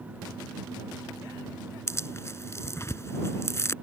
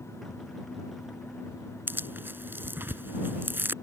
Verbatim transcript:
(no speech)